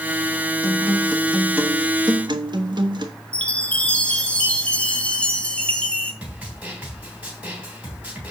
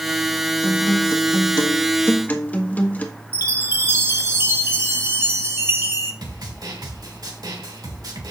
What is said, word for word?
(no speech)